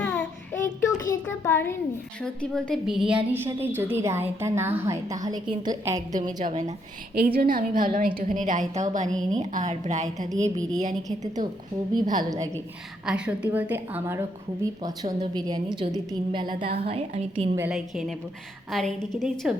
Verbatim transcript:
একটু খেতে পারেনি। সত্যি বলতে বিরিয়ানির সাথে যদি রায়তা না হয় তাহলে কিন্তু একদমই জমে না। এই জন্য আমি ভাবলাম একটুখানি রায়তাও বানিয়ে নিই, আর রায়তা দিয়ে বিরিয়ানি খেতে তো খুবই ভালো লাগে। আর সত্যি বলতে আমারও খুবই পছন্দ বিরিয়ানি, যদি তিন বেলা দেওয়া হয় আমি তিন বেলায় খেয়ে নেব। আর এইদিকে দেখছো